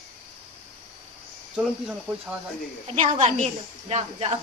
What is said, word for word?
চলুন পিছনে কই ছাড়া যায় যাও গাড়ি যাও যাও